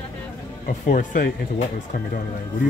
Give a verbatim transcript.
a foresight into what was coming down the line. Would you